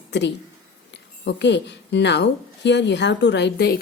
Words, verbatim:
three. Okay, now here you have to write the